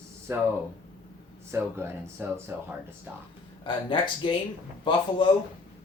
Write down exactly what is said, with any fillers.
so, so good and so, so hard to stop. Uh, next game, Buffalo